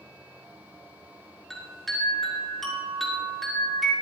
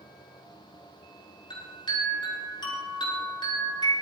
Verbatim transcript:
(no speech)